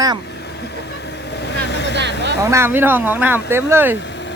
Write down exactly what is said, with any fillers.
น้ำของน้ำพี่น้องของน้ำเต็มเลย